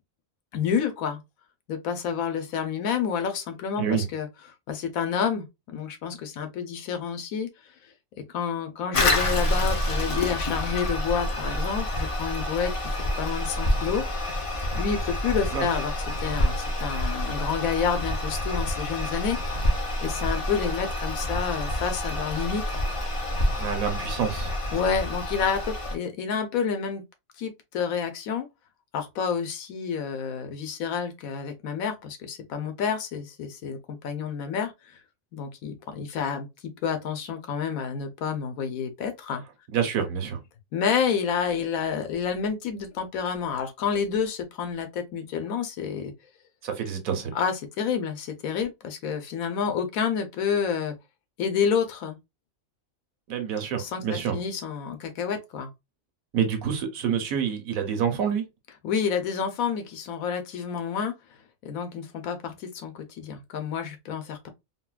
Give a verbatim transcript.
Nul quoi, de pas savoir le faire lui-même ou alors simplement Et parce oui. que, bah, c'est un homme, donc je pense que c'est un peu différent aussi et quand quand je vais là-bas pour aider à charger le bois par exemple, je prends une brouette qui fait pas loin de cent kilogrammes, lui il peut plus le faire alors que c'était un c'était un un grand gaillard bien costaud dans ses jeunes années et c'est un peu les mettre comme ça, heu, face à leurs limites. Ouais, l'impuissance. Ouais, donc il a un peu il il a un peu le même type de réaction, alors pas aussi, heu, viscérale qu'avec ma mère parce que c'est pas mon père, c'est c'est c'est le compagnon de ma mère, donc il prend il fait un petit peu attention quand même à ne pas m'envoyer paître. Bien sûr, bien sûr. Mais il a il a il a le même type de tempérament. Alors quand les deux se prennent la tête mutuellement, c'est Ça fait des étincelles. ah c'est terrible, c'est terrible parce que finalement aucun ne peut, heu, aider l'autre Ouais, bien sûr, sans que bien ça sûr. finisse en cacahuète quoi. Mais du coup, ce ce monsieur, il il a des enfants, lui? Oui, il a des enfants, mais qui sont relativement loin et donc ils ne font pas partie de son quotidien, comme moi je peux en faire pa